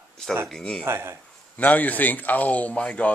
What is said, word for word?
した時に、はいはいはい、Now you think, oh my God,